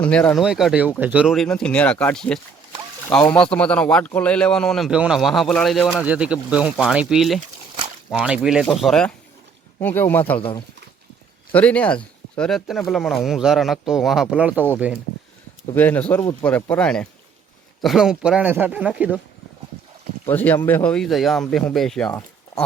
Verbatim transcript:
નેરા નોય કાઢે એવું કઈ જરૂરી નથી, નેરા કાઢીએ. આવો મસ્ત મજાનો વાટકો લઈ લેવાનો અને ભેહુના વાહા પલાળી દેવાના, જેથી કે ભેહું પાણી પી લે. પાણી પી લે તો સરે. હું કેવું માથાળ તારું સરી ને આજ સરે જ તેને પેલા મને હું ઝારા નાખતો વાહા પલાળતો હો બેન, તો બેને સરવું જ પડે પરાણે. તો હું પરાણે સાટે નાખી દઉં, પછી આમ બે હોવી જાય. આમ બે હું બેસ્યા